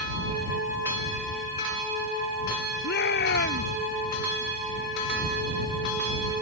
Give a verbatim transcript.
(no speech)